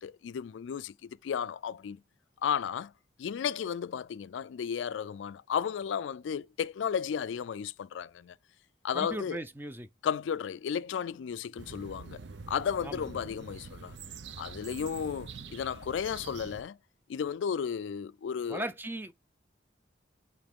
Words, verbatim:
இது மியூசிக், இது பியானோ அப்படின்னு. ஆனா, இன்னைக்கு வந்து பார்த்தீங்கன்னா, இந்த ஏ.ஆர். ரகுமான் அவங்கலாம் வந்து டெக்னாலஜிய அதிகமா யூஸ் பண்றாங்கங்க. அதாவது கம்ப்யூட்டரைஸ்ட் மியூசிக். கம்ப்யூட்டரைஸ் எலக்ட்ரானிக் மியூசிக்ன்னு சொல்லுவாங்க. அத வந்து ரொம்ப ஆமாங்க. அதிகமா யூஸ் பண்றாங்க. அதுலயும் இத நான் குறையா சொல்லல. இது வந்து ஒரு ஒரு வளர்ச்சி